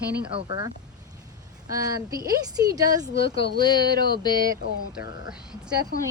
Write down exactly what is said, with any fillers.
painting over. Um, the A C does look a little bit older. It's definitely